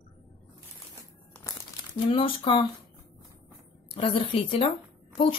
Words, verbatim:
немножко разрыхлителя. Полчаса